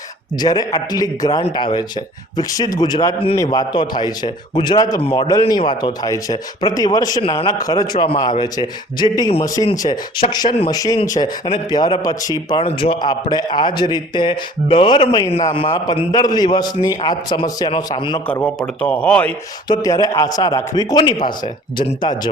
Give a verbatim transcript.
જ્યારે આટલી ગ્રાન્ટ આવે છે, વિકસિત ગુજરાતની વાતો થાય છે, ગુજરાત મોડલની વાતો થાય છે, પ્રતિવર્ષ નાણાં ખર્ચવામાં આવે છે, જેટિંગ મશીન છે, સક્શન મશીન છે, અને ત્યાર પછી પણ જો આપણે આ જ રીતે દર મહિનામાં પંદર દિવસની આ જ સમસ્યાનો સામનો કરવો પડતો હોય તો ત્યારે આશા રાખવી કોની પાસે? જનતા